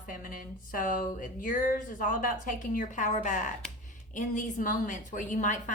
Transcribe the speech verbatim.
feminine. So yours is all about taking your power back in these moments where you might find